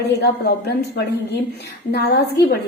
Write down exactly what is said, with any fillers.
बढ़ेगा, प्रॉब्लम्स बढ़ेंगी, नाराजगी बढ़ेगी।